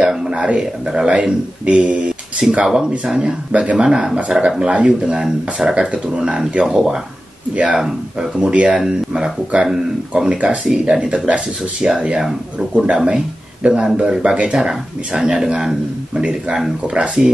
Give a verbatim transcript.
yang menarik antara lain di Singkawang misalnya, bagaimana masyarakat Melayu dengan masyarakat keturunan Tionghoa yang eh, kemudian melakukan komunikasi dan integrasi sosial yang rukun damai dengan berbagai cara, misalnya dengan mendirikan koperasi